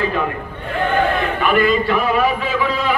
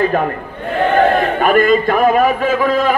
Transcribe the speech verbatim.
জানে তাদের চাঁদাবাজদের কোনো